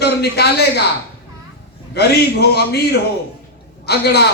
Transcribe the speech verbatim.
निकालेगा, गरीब हो अमीर हो, अगड़ा